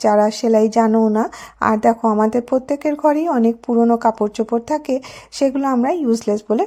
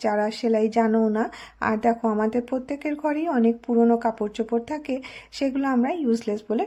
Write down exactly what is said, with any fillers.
যারা সেলাই জানো না। আর দেখো আমাদের প্রত্যেকের ঘরেই অনেক পুরনো কাপড় চোপড় থাকে, সেগুলো আমরা ইউজলেস বলে